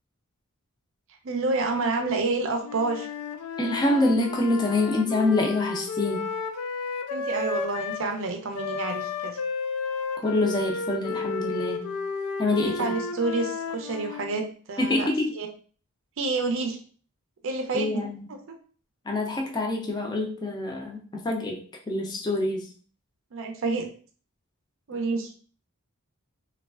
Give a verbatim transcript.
الو يا قمر، عاملة ايه؟ ايه الأخبار؟ الحمد لله، كله تمام. انتي عاملة ايه؟ وحشتيني. انتي ايه والله، انتي عاملة ايه؟ طمنيني عليكي كده. كله زي الفل الحمد لله. تعملي ايه شايفة على كده؟ الستوريز كشري وحاجات. آه، لا في ايه؟ في ايه؟ قوليلي. ايه اللي ايه فايتني؟ يعني؟ انا ضحكت عليكي بقى، قلت آه، افاجئك في الستوريز. لا اتفاجئت. قوليلي.